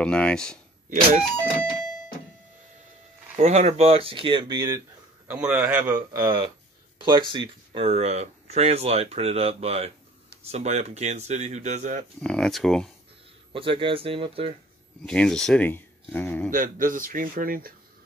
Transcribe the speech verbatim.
Real nice. Yes. For a hundred bucks, you can't beat it. I'm gonna have a, a plexi or a Translite printed up by somebody up in Kansas City who does that. Oh, that's cool. What's that guy's name up there? Kansas City. I don't know. That does the screen printing.